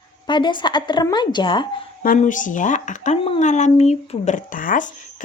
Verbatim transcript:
Pada saat remaja, manusia akan mengalami pubertas